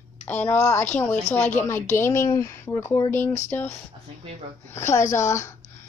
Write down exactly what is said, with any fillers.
And uh, I can't wait I till I get my gaming recording stuff. I think we broke the game. Cause uh,